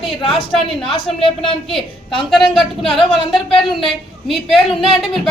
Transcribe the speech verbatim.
రాష్ట్రాన్ని నాశనం లేపడానికి కంకణం కట్టుకున్నారో వాళ్ళందరి పేర్లు ఉన్నాయి. మీ పేర్లు ఉన్నాయంటే మీరు